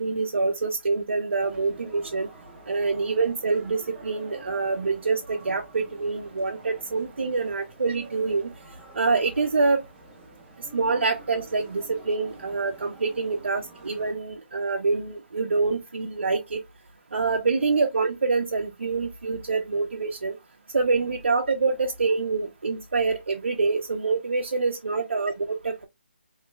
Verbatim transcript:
is also strengthen the motivation and even self-discipline uh, bridges the gap between wanted something and actually doing. Uh, it is a small act as like discipline, uh, completing a task even uh, when you don't feel like it, uh, building your confidence and fuel future motivation. So when we talk about the staying inspired every day, so motivation is not about a